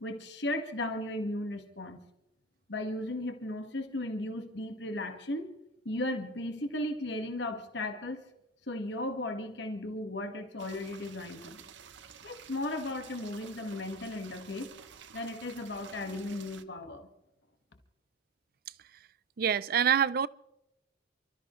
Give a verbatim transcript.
which shuts down your immune response. By using hypnosis to induce deep relaxation, you are basically clearing the obstacles so your body can do what it's already designed to. It's more about removing the mental interface than it is about adding a new power. Yes, and I have noticed